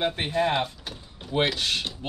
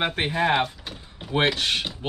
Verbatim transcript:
that they have, which will